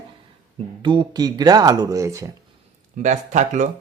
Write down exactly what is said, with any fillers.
দু কিগ্রা আলু রয়েছে। ব্যাস থাকলো।